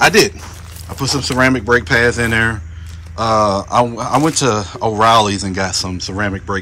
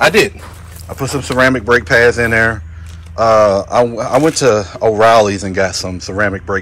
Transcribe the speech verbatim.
I did. I put some ceramic brake pads in there. Uh, I, I went to O'Reilly's and got some ceramic brake